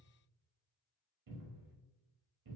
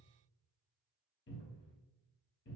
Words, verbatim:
(no speech)